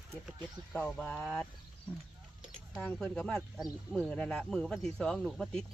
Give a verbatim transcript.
เก็บไปเก็บสิบเก้าบาทสร้างเพิ่นก็มาอันมือนั่นละมือวันที่สองหนูมาติด